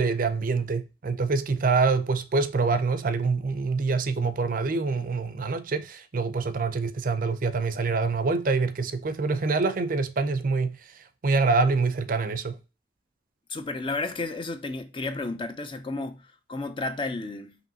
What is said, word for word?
de, de ambiente. Entonces quizá pues puedes probar, ¿no? Salir un, un día así como por Madrid, un- un- una noche, luego pues otra noche que estés en Andalucía también salir a dar una vuelta y ver qué se cuece. Pero en general la gente en España es muy, muy agradable y muy cercana en eso. Súper, la verdad es que eso tenía, quería preguntarte, o sea, cómo, cómo trata el,